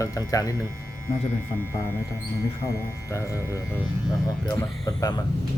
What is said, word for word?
จางๆนิดนึงน่าจะเป็นฟันปลาไหมครับมันไม่เข้าแล้วแต่เออเออเออเอาเดี๋ยวมาฟันปลามา